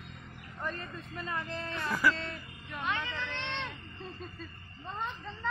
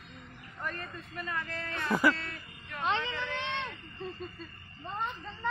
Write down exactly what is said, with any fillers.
और ये दुश्मन आ गए हैं यहाँ पे जो कर रहे हैं। बहुत गंदा